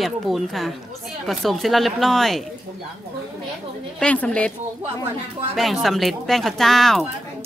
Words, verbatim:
เปียกปูนค่ะผสมเสร็จแล้วเรียบร้อยแป้งสำเร็จแป้งสำเร็จแป้งข้าวเจ้า